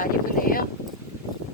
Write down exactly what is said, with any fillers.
Tayo muna yun.